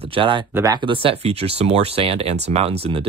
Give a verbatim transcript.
the Jedi. The back of the set features some more sand and some mountains in the